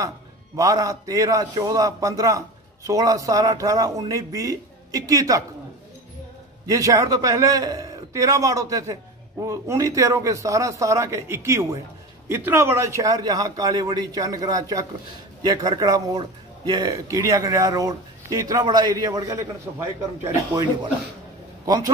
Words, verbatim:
बारह तेरह चौदह पंद्रह सोलह सतारह अठारह उन्नीस बीस इक्की तक। ये शहर तो पहले तेरह वार्ड होते थे, उन्हीं तेरह के सतारह सतारह के इक्की हुए। इतना बड़ा शहर जहाँ कालीवड़ी, चंदगरा, चक, ये खरकड़ा मोड़, ये कीड़िया गंडियाल रोड, ये इतना बड़ा एरिया बढ़ गया, लेकिन सफाई कर्मचारी कोई नहीं बढ़ा। कौन